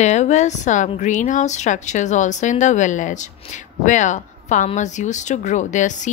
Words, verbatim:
There were some greenhouse structures also in the village where farmers used to grow their seeds.